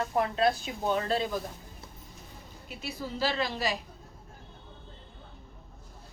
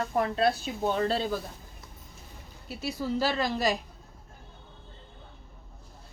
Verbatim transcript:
कॉन्ट्रास्टची border आहे बघा, किती सुंदर रंग आहे.